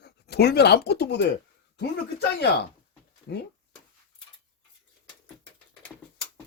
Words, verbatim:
돌면 아무것도 못해. 돌면 끝장이야. 응?